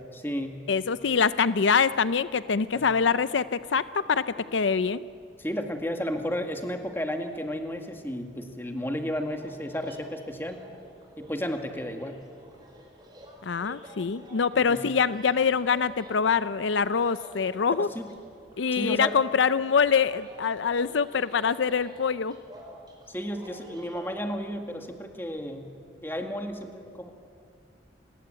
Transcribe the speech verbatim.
Sí. Eso sí, las cantidades también, que tenés que saber la receta exacta para que te quede bien. Sí, las cantidades, a lo mejor es una época del año en que no hay nueces y pues el mole lleva nueces, esa receta especial, y pues ya no te queda igual. Ah, sí. No, pero sí, ya, ya me dieron ganas de probar el arroz eh, rojo sí. y sí, ir sea, a comprar un mole al, al súper para hacer el pollo. Sí, yo, yo, mi mamá ya no vive, pero siempre que, que hay mole, siempre como.